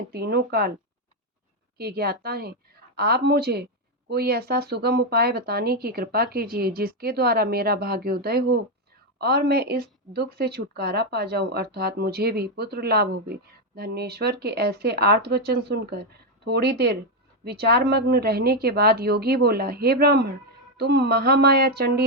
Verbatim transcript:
तीनों काल के ज्ञाता हैं। आप मुझे कोई ऐसा सुगम उपाय बताने की कृपा कीजिए जिसके द्वारा मेरा भाग्योदय हो और मैं इस दुख से छुटकारा पा जाऊं, अर्थात मुझे भी पुत्र लाभ होवे। धन्येश्वर के ऐसे आर्त वचन सुनकर थोड़ी देर विचारमग्न रहने के बाद योगी बोला, हे ब्राह्मण, तुम महामाया चंडी